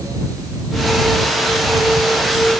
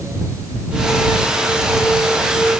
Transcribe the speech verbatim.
(no speech)